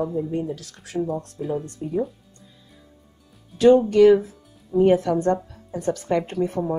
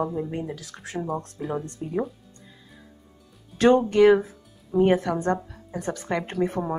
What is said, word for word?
will be in the description box below this video. Do give me a thumbs up and subscribe to me for more